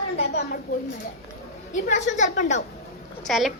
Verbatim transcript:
ഈ പ്രാവശ്യം ചിലപ്പോ ഉണ്ടാവും.